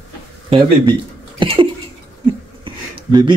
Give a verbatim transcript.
Ya baby. Baby.